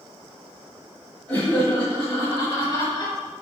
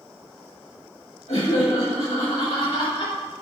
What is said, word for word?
(no speech)